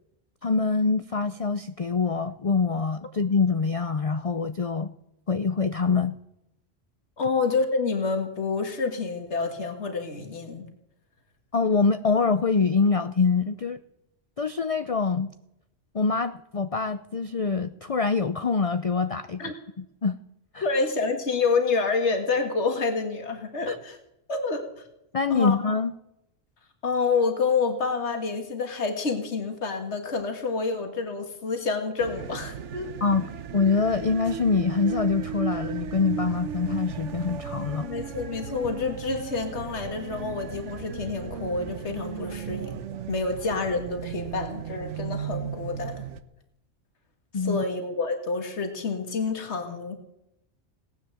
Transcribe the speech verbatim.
他们发消息给我，问我最近怎么样，然后我就回一回他们。哦，就是你们不视频聊天或者语音。哦，我们偶尔会语音聊天，就是都是那种我妈我爸就是突然有空了给我打一个。突然想起有女儿远在国外的女儿。那你哦，呢？嗯，我跟我爸妈联系的还挺频繁的，可能是我有这种思乡症吧。啊，我觉得应该是你很小就出来了，你跟你爸妈分开时间很长了。没错，没错，我这之前刚来的时候，我几乎是天天哭，我就非常不适应，没有家人的陪伴，这是真的很孤单。嗯，所以我都是挺经常